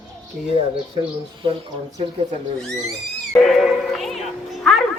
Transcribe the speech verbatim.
कि ये election municipal council के चले हुए हैं। हर